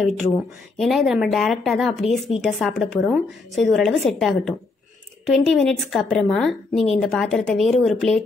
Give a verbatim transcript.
விட்டுருவோம். ஏன்னா இது நம்ம டேரெக்டாக தான் அப்படியே ஸ்வீட்டாக சாப்பிட போகிறோம். ஸோ இது ஓரளவு செட் ஆகட்டும். டுவெண்ட்டி மினிட்ஸ்க்கு அப்புறமா நீங்கள் இந்த பாத்திரத்தை வேறு ஒரு பிளேட்